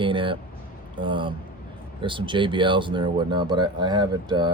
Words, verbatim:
at. Um, there's some J B Ls in there and whatnot, but I, I haven't. Uh,